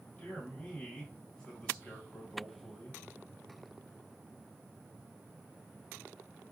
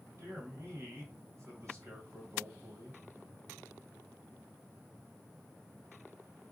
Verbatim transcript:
Dear me, said the Scarecrow dolefully.